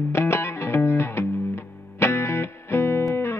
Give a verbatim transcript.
(no speech)